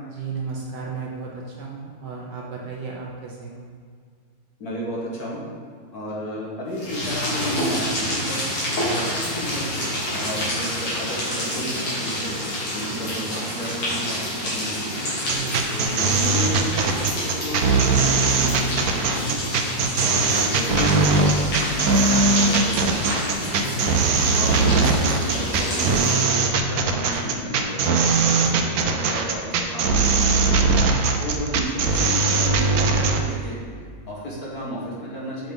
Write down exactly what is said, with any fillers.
जी, नमस्कार, मैं बहुत अच्छा हूँ और आप बताइए आप कैसे हो? मैं भी बहुत अच्छा हूँ और अभी शिक्षा की जो दुनिया है उसमें बहुत सी चीज़ें और एक अगर सबसे अच्छी चीज़ है मतलब सबसे अच्छी बात होती है तो मुझे लगता है कि जो शिक्षा है वो बहुत ज़रूरी है और शिक्षा एक ऐसी चीज़ है जो इंसान के जीवन को बहुत अच्छा बना देती है। तो मेरी ऐसी अ, राय है कि ऑफ़िस का काम ऑफ़िस में करना चाहिए